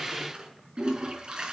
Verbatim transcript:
(no speech)